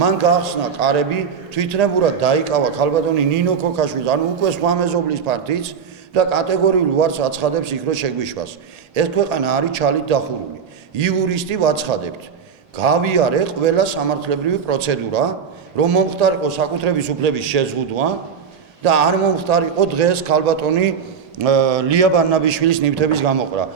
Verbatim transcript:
მან გაახსნა კარები, თვითნებურად დაიკავა ქალბატონი ნინო ქოქაშვილს, ანუ უკვე სხვა მეზობლის პარტიით და კატეგორიულ ვარს აცხადებს იქ რო შეგვიშვას. ეს ქვეყანა არის ჩალით დახურული. იურისტი ვაცხადებთ. გავიარე ყველა სამართლებრივი პროცედურა, რომ მომხდარიყო საკუთრების უფლების შეზღუდვა და არ მომხდარიყო დღეს ქალბატონი ლია ბანნაბიშვილის ნივთების გამოყრა.